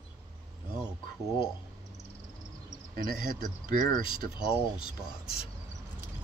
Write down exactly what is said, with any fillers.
Oh, cool. And it had the barest of hole spots.